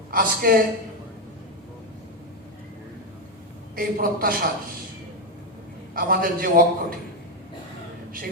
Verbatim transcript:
আজকে এই প্রত্যাশার আমাদের যে অক্ষটি